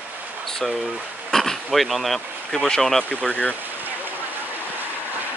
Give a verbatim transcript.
So, waiting on that. People are showing up, people are here.